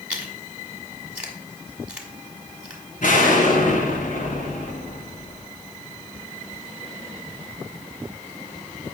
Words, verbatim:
(no speech)